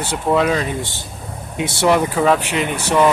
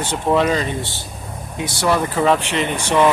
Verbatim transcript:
supporter. He was, he saw the corruption. He saw